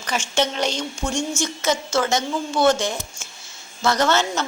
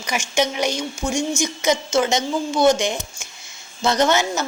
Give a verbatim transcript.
கஷ்டங்களையும் புரிஞ்சுக்க தொடங்கும் போதே பகவான்